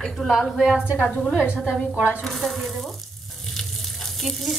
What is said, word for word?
একটু লাল হয়ে আসছে কাজুগুলো, এর সাথে আমি কড়াইশুঁটিটা দিয়ে দেবো। কিশমিশ